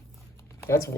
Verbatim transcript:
That's